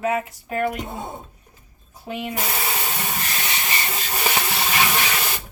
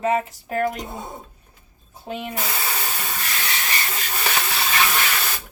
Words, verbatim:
back is barely even clean.